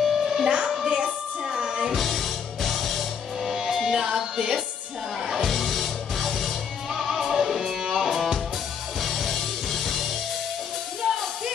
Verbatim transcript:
Not this time. Not this time.